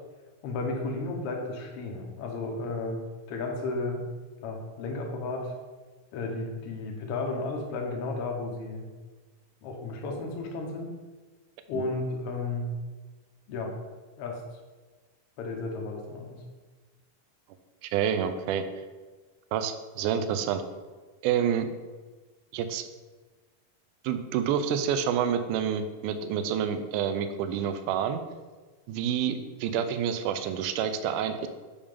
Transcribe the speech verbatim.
Und bei Microlino bleibt es stehen. Also, äh, der ganze, ja, Lenkapparat, äh, die die Pedale und alles bleiben genau da, wo sie auch im geschlossenen Zustand sind. Und ähm, ja, erst bei der Isetta war das dann anders. Okay, okay. Krass, sehr interessant. Ähm, jetzt, du, du durftest ja schon mal mit einem, mit, mit so einem äh, Microlino fahren. Wie, wie darf ich mir das vorstellen? Du steigst da ein,